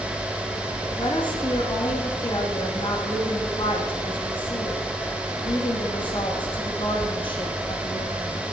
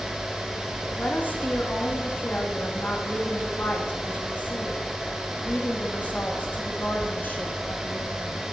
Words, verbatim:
Let us fear only the failure of not living the life which we say, leaving the results to the guardianship of the Infinite.